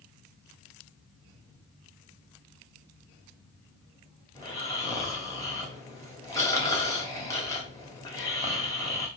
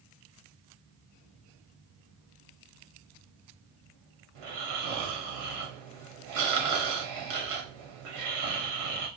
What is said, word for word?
(no speech)